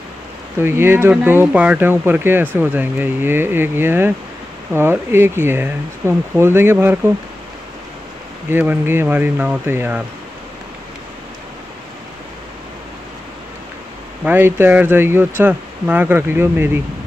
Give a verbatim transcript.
तो ये जो दो पार्ट हैं ऊपर के ऐसे हो जाएंगे, ये एक ये है और एक ये है। इसको हम खोल देंगे बाहर को। ये बन गई हमारी नाव तैयार। भाई तैयार जाइयो। अच्छा नाक रख लियो मेरी।